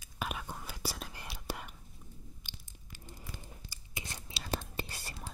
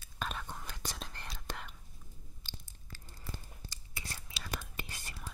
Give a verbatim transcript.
alla confezione verde che si abbina tantissimo